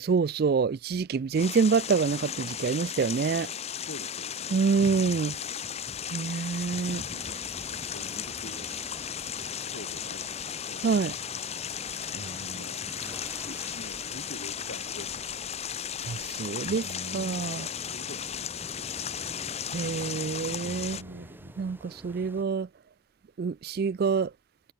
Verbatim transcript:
そうそう。一時期全然バッターがなかった時期ありましたよね。そうですよね。うーん。ねそう、僕、そうですね。え。はい。うーん、まあ、いもうにじゅうよじかん超えてますね。あ、そうですか。そうですね。へえ。なんかそれは、牛が